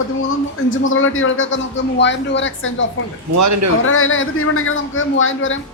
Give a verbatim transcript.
പതിമൂന്ന് ഇഞ്ച് മുതലുള്ള ടിവികൾക്കൊക്കെ നമുക്ക് മൂവായിരം രൂപ വരെ എക്സ്ചേഞ്ച് ഓഫർ ഉണ്ട്. മൂവായിരം രൂപ അവരുടെ കയ്യിൽ ഏത് ടി വി ഉണ്ടെങ്കിലും നമുക്ക് മൂവായിരം രൂപ വരെ